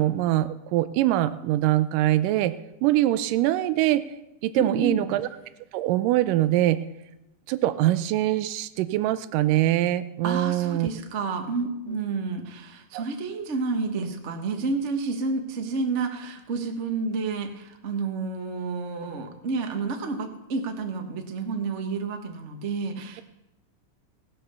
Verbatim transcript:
まあ、こう、今の段階で無理をしないでいてもいいのうん。かなってちょっと思えるので、ちょっと安心しできますかね。うああ、そうーん。ですか。うん、うん。それでいいんじゃないですかね。全然自然自然なご自分で、あの、ね、あの、仲のがいい方には別に本音を言えるわけなので、